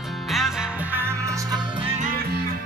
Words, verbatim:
(no speech)